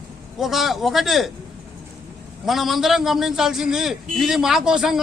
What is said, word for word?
ఒక ఒకటి మనమందరం గమనించాల్సింది, ఇది మా కోసం